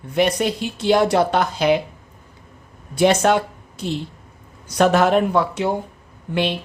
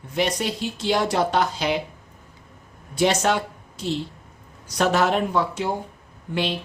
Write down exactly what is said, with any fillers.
वैसे ही किया जाता है जैसा कि साधारण वाक्यों में